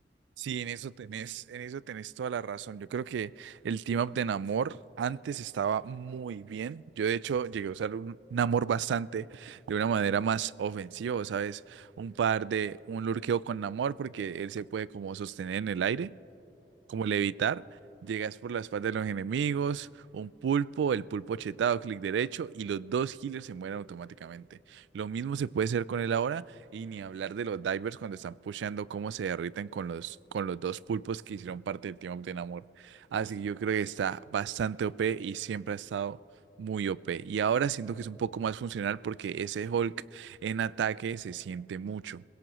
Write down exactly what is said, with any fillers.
Sí, en eso tenés, en eso tenés toda la razón. Yo creo que el team up de Namor antes estaba muy bien. Yo de hecho llegué a usar un Namor bastante de una manera más ofensiva, ¿sabes? Un par de, un lurkeo con Namor porque él se puede como sostener en el aire, como levitar. Llegas por la espalda de los enemigos, un pulpo, el pulpo chetado, clic derecho y los dos healers se mueren automáticamente. Lo mismo se puede hacer con él ahora y ni hablar de los divers cuando están pusheando cómo se derriten con los, con los dos pulpos que hicieron parte del team up de Namor. Así que yo creo que está bastante O P y siempre ha estado muy O P. Y ahora siento que es un poco más funcional porque ese Hulk en ataque se siente mucho.